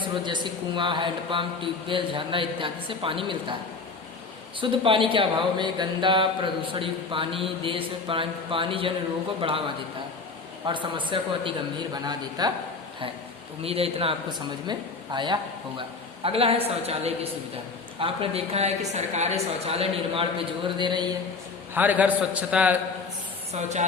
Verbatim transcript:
स्रोत जैसे कुआं, हैंडपंप, ट्यूबवेल, झरना इत्यादि से पानी मिलता है। शुद्ध पानी के अभाव में गंदा प्रदूषण युक्त पानी देश में पानी जन्य रोगों को बढ़ावा देता है और समस्या को अति गंभीर बना देता है। तो उम्मीद है इतना आपको समझ में आया होगा। अगला है शौचालय की सुविधा। आपने देखा है कि सरकारें शौचालय निर्माण पर जोर दे रही है। हर घर स्वच्छता शौचालय